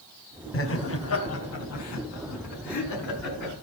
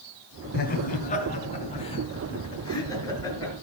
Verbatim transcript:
(no speech)